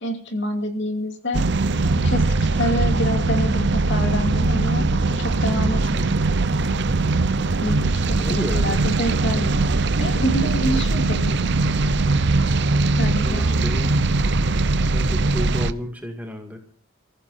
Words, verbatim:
Enstrüman dediğimizde klasik gitarı biraz denedim, hatta öğrendim ama çok devam etmedim. Biraz da güzel. Bütün ilişki Burada aldığım şey herhalde